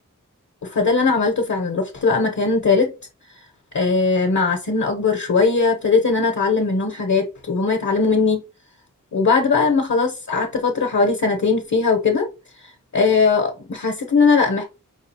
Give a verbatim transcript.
فده اللي انا عملته فعلا. رحت بقى مكان تالت آه، مع سن اكبر شويه، ابتديت ان انا اتعلم منهم حاجات وهما يتعلموا مني. وبعد بقى ما خلاص قعدت فتره حوالي سنتين فيها وكده، آه، حسيت ان انا لا